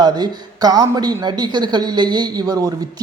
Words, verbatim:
comedy நடிகர்களிலேயே இவர் ஒரு வித்தியாச